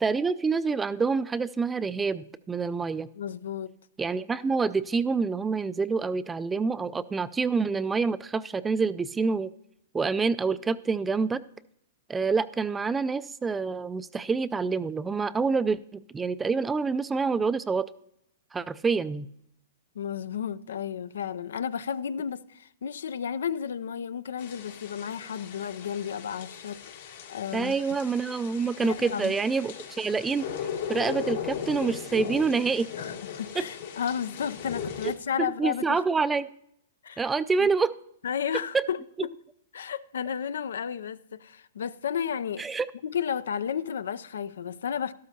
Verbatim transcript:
تقريبا في ناس بيبقى عندهم حاجة اسمها رهاب من المية. مظبوط. يعني مهما وديتيهم ان هم ينزلوا او يتعلموا او اقنعتيهم ان المية ما تخافش هتنزل البسين و... وامان او الكابتن جنبك، آه لا، كان معانا ناس آه مستحيل يتعلموا، اللي هم اول ما بي... يعني تقريبا اول ما بيلمسوا مية هم بيقعدوا يصوتوا حرفيا يعني. مظبوط، ايوه فعلا انا بخاف جدا، بس مش ر- يعني بنزل الميه، ممكن انزل بس يبقى معايا حد واقف جنبي، ابقى على الشط. أه ايوه، ما انا هم كانوا خايفه كده عليه. يعني، يبقوا شايلين في رقبة الكابتن ومش سايبينه نهائي. اه بالظبط، انا كنت بقيت شعرها في رقبه الكابتن. يصعبوا عليا. اه انت منهم. ايوه. انا منهم قوي، بس بس انا يعني ممكن لو اتعلمت ما بقاش خايفه، بس انا